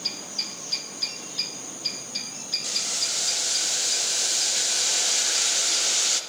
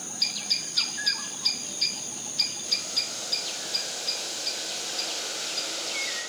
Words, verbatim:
(no speech)